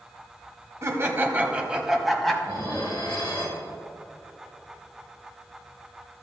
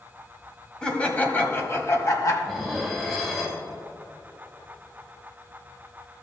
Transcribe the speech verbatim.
(no speech)